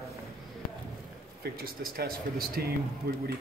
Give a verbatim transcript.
Vic, just this test for this team, what, what do you